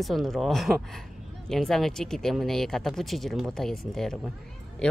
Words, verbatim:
손으로 영상을 찍기 때문에 갖다 붙이지를 못하겠습니다, 여러분.